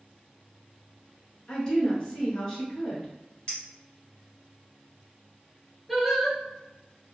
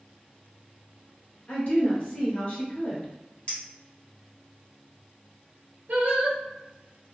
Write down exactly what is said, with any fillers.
I do not see how she could.